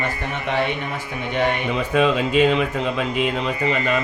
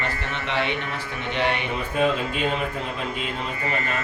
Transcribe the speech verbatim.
नमस्तंग काय नमस्तंग जाय नमस्तंग गंजे नमस्तंग पंजे नमस्तंग नाम